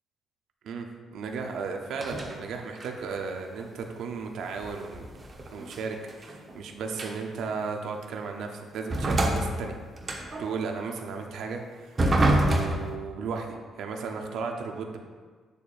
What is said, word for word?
امم النجاح آه، فعلا النجاح محتاج آه، ان انت تكون متعاون ومشارك. مش بس ان انت تقعد تتكلم عن نفسك، لازم تشارك الناس التانية. تقول انا مثلا عملت حاجة ولوحدي، يعني مثلا انا اخترعت الروبوت ده،